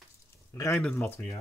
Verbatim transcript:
Rein het materiaal.